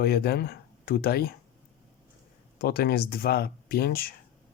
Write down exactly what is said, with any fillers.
jeden tutaj, potem jest dwa, pięć,